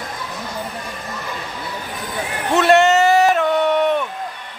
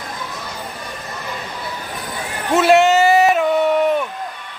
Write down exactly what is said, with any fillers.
¡Culero!